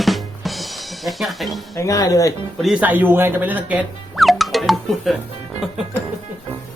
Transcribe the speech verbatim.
ง่ายๆง่ายๆเลยพอดีใส่อยู่ไงจะไปเล่นสเก็ตให้ดูเลย